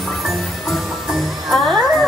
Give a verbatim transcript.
Ah!